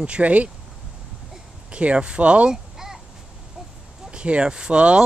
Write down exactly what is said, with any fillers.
Concentrate. Careful. Careful.